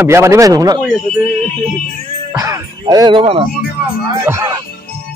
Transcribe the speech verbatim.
বিয়া পাতিবা শুনা আৰে ৰবা না